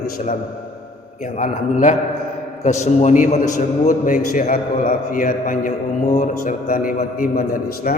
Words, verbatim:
Islam yang alhamdulillah kesemua nikmat tersebut baik sehat walafiat, panjang umur serta nikmat iman dan Islam